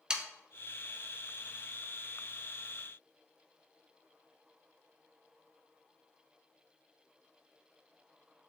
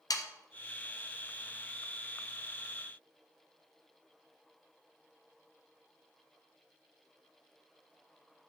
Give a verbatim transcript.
(no speech)